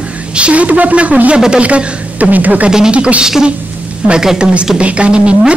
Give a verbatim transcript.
शायद वो अपना हुलिया बदलकर तुम्हें धोखा देने की कोशिश करे, मगर तुम उसके बहकाने में मत